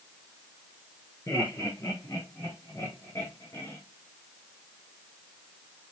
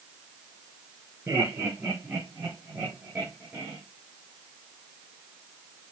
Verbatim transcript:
(no speech)